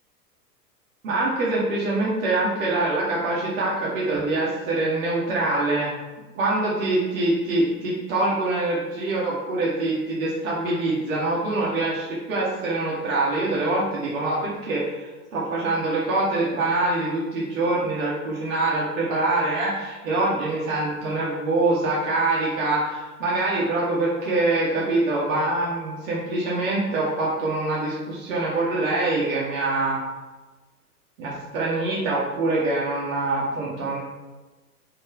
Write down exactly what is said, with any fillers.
Ma anche semplicemente anche la, la capacità, capito, di essere neutrale. Quando ti, ti, ti, ti tolgono energia oppure ti, ti destabilizzano, tu non riesci più a essere neutrale. Io delle volte dico, ma perché sto facendo le cose banali di tutti i giorni, dal cucinare al preparare, eh, e oggi mi sento nervosa, carica, magari proprio perché, capito, ma semplicemente ho fatto una discussione con lei che mi ha mi ha stranita oppure che non, appunto,